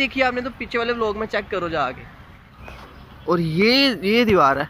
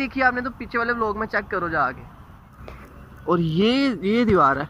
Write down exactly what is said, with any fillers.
देखिए आपने तो पीछे वाले व्लॉग में चेक करो जाके। और ये ये दीवार है,